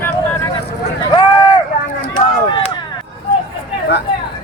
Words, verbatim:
Jangan kau. Pak,